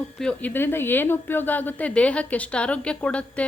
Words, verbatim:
ಉಪಯೋಗ ಇದರಿಂದ ಏನು ಉಪಯೋಗ ಆಗುತ್ತೆ, ದೇಹಕ್ಕೆ ಎಷ್ಟು ಆರೋಗ್ಯ ಕೊಡುತ್ತೆ